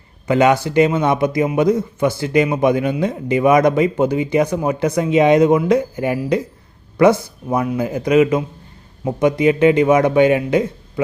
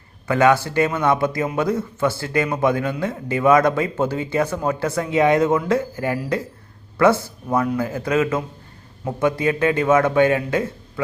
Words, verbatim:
അപ്പോൾ last time നാൽപ്പത്തി ഒമ്പത്, ഫസ്റ്റ് ടൈം പതിനൊന്ന്, ഡിവൈഡ് ബൈ പൊതുവ്യത്യാസം ഒറ്റ സംഖ്യ ആയതുകൊണ്ട് രണ്ട് പ്ലസ് വണ്ണ് എത്ര കിട്ടും? മുപ്പത്തിയെട്ട് ഡിവൈഡ് ബൈ രണ്ട്